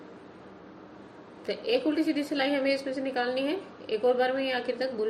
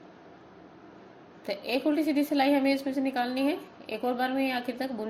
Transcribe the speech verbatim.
तो एक उल्टी सीधी सिलाई हमें इसमें से निकालनी है। एक और बार मैं ये आखिर तक बुन